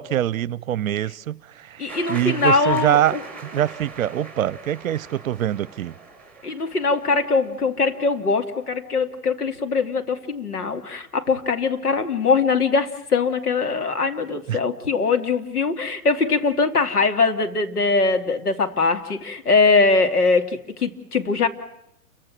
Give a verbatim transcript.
ali no começo E, e no e você final, já, já fica, opa, o que é, que é isso que eu tô vendo aqui? e no final o cara que eu, que eu quero que eu goste, que eu quero que eu, que eu quero que ele sobreviva até o final, a porcaria do cara morre na ligação, naquela. Ai meu Deus do céu, que ódio, viu? Eu fiquei com tanta raiva de- de- de- de- dessa parte, é, é, que, que, tipo, já